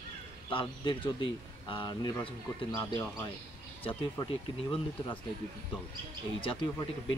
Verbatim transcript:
তাদের যদি নির্বাচন করতে না দেওয়া হয়, জাতীয় পার্টি একটি নিবন্ধিত রাজনৈতিক দল, এই জাতীয় পার্টিকে